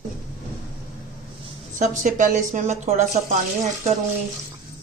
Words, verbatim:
सबसे पहले इसमें मैं थोड़ा सा पानी ऐड करूंगी